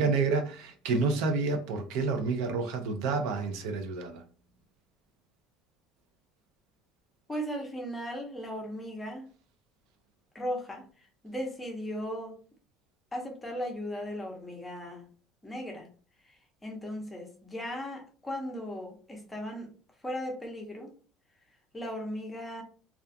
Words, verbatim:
negra que no sabía por qué la hormiga roja dudaba en ser ayudada. Pues al final la hormiga roja decidió aceptar la ayuda de la hormiga negra. Entonces, ya cuando estaban fuera de peligro, la hormiga